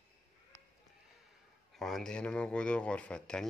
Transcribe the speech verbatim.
وعندي هنا موجود الغرفة التانية.